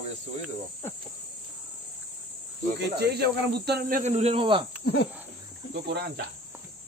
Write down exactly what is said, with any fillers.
Suwe itu kok. Oke, cek siapa kan butan ini kan durian apa? Kok kurang ancak.